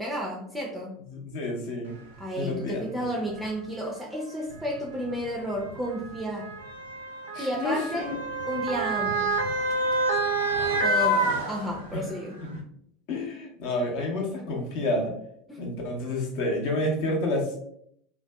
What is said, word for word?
pegada, ¿cierto? Sí, sí. Ahí tú te fuiste a dormir tranquilo. O sea, eso fue tu primer error, confiar. Y aparte, un día antes. Todo, ajá, prosigo. No, a mí me gusta confiar. Entonces, este, yo me despierto a las